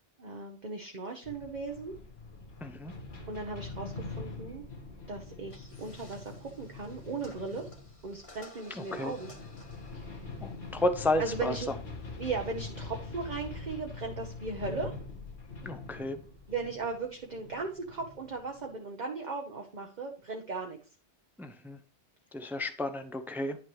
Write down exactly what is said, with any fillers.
äh, bin ich schnorcheln gewesen Mhm. und dann habe ich rausgefunden, dass ich unter Wasser gucken kann ohne Brille und es brennt mir nicht in den Okay. Augen. Trotz Also wenn ich, Salzwasser. ja, wenn ich einen Tropfen reinkriege, brennt das wie Hölle. Okay. Wenn ich aber wirklich mit dem ganzen Kopf unter Wasser bin und dann die Augen aufmache, brennt gar nichts. Mhm. Das ist ja spannend, okay.